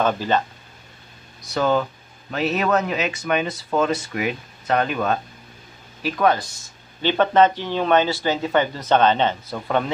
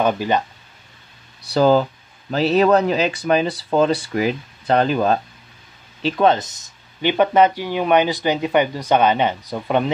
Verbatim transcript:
kabila. So, may iwan yung x minus four squared sa kaliwa equals. Lipat natin yung minus twenty-five dun sa kanan. So, from